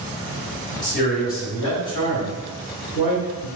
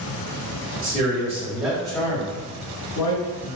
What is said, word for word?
Serious and yet charming. Quite